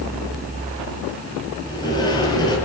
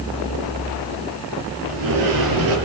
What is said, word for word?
(no speech)